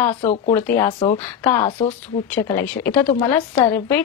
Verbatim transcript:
असो कुर्ती असो का असो सूटचे कलेक्शन इथं तुम्हाला सर्व